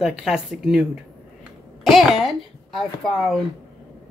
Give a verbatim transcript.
the classic nude. And I found